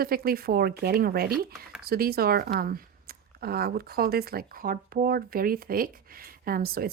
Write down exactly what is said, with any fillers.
specifically for getting ready. So these are um uh, I would call this like cardboard, very thick, um so it's